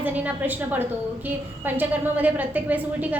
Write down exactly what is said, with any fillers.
जणींना प्रश्न पडतो की पंचकर्मामध्ये प्रत्येक वेळेस उलटी